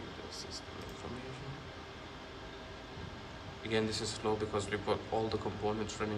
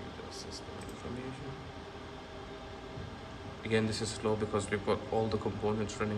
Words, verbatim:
System information. Again, this is slow because we put all the components running